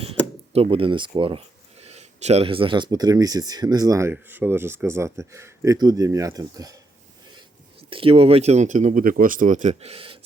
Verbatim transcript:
то буде не скоро. Черги зараз по три місяці, не знаю, що даже сказати. І тут є м'ятинка. Такі витягнути, ну, буде коштувати